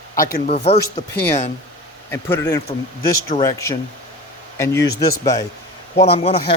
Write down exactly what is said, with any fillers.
I can reverse the pin and put it in from this direction and use this bay. What I'm going to have